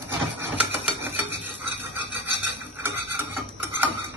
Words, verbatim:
(no speech)